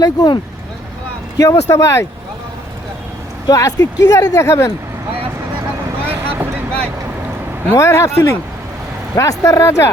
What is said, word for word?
আসসালামু আলাইকুম, কি অবস্থা ভাই? তো আজকে কি গাড়ি দেখাবেন? নয়ের হাফ সিলিং। রাস্তার রাজা।